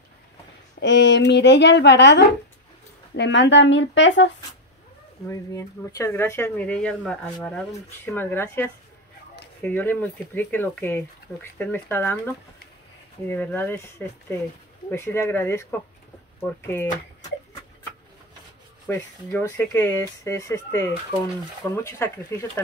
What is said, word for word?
Eh, Mireya Alvarado le manda mil pesos. Muy bien, muchas gracias Mireya Alvarado, muchísimas gracias. Que Dios le multiplique lo que, lo que usted me está dando. Y de verdad es, este, pues sí le agradezco, porque pues yo sé que es, es este, con, con mucho sacrificio también.